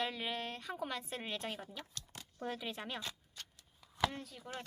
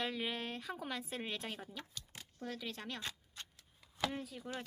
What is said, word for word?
를 한 곳만 쓸 예정이거든요. 보여드리자면 이런 식으로